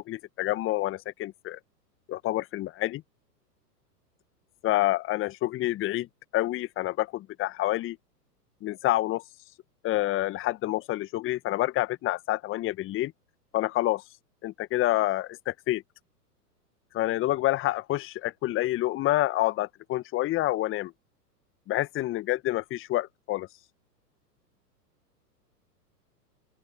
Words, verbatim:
شغلي في التجمُّع وأنا ساكن في يعتبر في المعادي. فأنا شغلي بعيد أوي، فأنا باخد بتاع حوالي من ساعة ونُص آآ لحد ما أوصل لشغلي، فأنا بارجع بيتنا على الساعة تمانية بالليل، فأنا خلاص أنت كده استكفيت. فأنا يا دوبك بالحق أخُش آكل أي لقمة، أقعد على التليفون شوية وأنام. باحس إن بجد ما فيش وقت خالص.